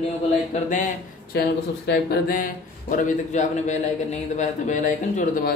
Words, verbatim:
video को like कर दें, चैनल को सब्सक्राइब कर दें और अभी तक जो आपने बेल आइकन नहीं दबाया तो बेल आइकन जरूर दबा